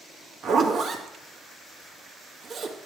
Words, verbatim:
(no speech)